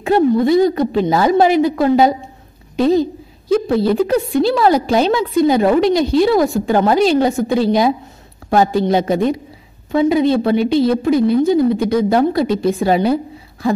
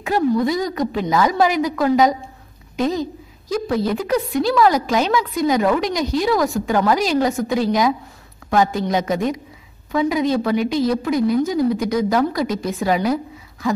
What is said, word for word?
விக்ரம் முதுகுக்கு பின்னால் மறைந்து கொண்டாள். டே, இப்ப எதுக்கு சினிமால கிளைமேக்ஸ் சீன்ல ரவுடிங்க ஹீரோவை சுத்துற மாதிரி எங்களை சுத்துறீங்க? பாத்தீங்களா கதிர், பண்றதைய பண்ணிட்டு எப்படி நெஞ்சு நிமித்திட்டு தம் கட்டி பேசுறான்னு.